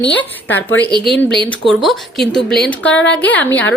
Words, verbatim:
নিয়ে তারপরে again blend করব। কিন্তু ব্লেন্ড করার আগে আমি আরো